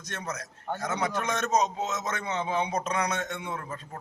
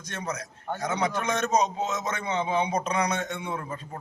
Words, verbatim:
ചെയ്യാൻ പറയാം. കാരണം മറ്റുള്ളവർ പറയും അവൻ പൊട്ടനാണ് എന്ന് പറയും, പക്ഷെ